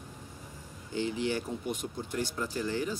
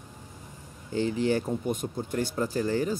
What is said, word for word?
Ele é composto por três prateleiras.